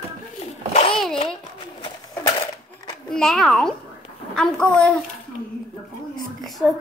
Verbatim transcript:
it. Now I'm going to